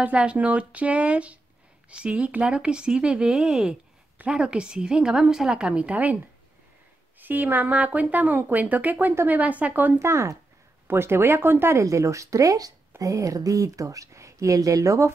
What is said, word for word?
todas las noches. Sí, claro que sí, bebé. Claro que sí. Venga, vamos a la camita, ven. Sí, mamá, cuéntame un cuento. ¿Qué cuento me vas a contar? Pues te voy a contar el de los tres cerditos y el del lobo